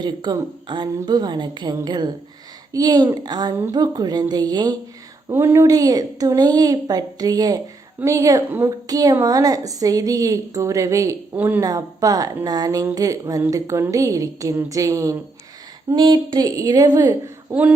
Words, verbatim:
இருக்கும் அன்பு வணக்கங்கள். என் அன்பு குழந்தையே, உன்னுடைய துணையை பற்றிய மிக முக்கியமான செய்தியை கூறவே உன் அப்பா நான் இங்கு வந்து கொண்டு இருக்கின்றேன். நேற்று இரவு உன்